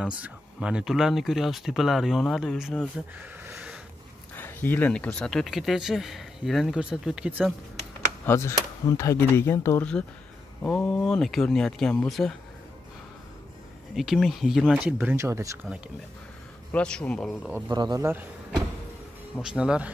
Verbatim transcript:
Maniturlarni ko'ryapsiz, tepalari yonadi, o'zini o'zi. Yilini ko'rsatib o'tib ketaychi. Yilini ko'rsatib o'tib ketsam, hozir uni tagida ekan, to'g'risi, ona ko'rinayotgan bo'lsa, ikki ming yigirmanchi yil birinchi oyda chiqqan ekan bu. Xullas shu birodarlar, mashinalar